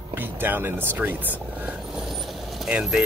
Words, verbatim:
beat down in the streets. And they